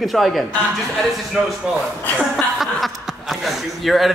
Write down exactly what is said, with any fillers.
can try again. You just edit his nose smaller. I got you. You're editing.